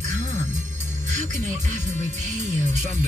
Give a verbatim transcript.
Come. How can I ever repay you? Someday.